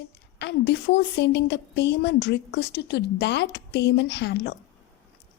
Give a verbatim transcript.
and before sending the payment request to that payment handler.